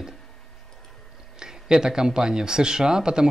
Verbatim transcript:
Это компания в США, потому